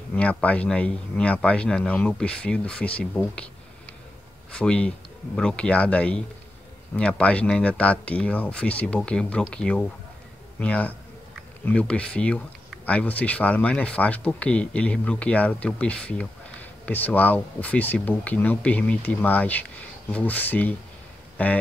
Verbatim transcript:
minha página aí, minha página não, meu perfil do Facebook foi bloqueado aí. Minha página ainda tá ativa, o Facebook bloqueou minha, o meu perfil. Aí vocês falam, mas não é fácil porque eles bloquearam o teu perfil. Pessoal, o Facebook não permite mais você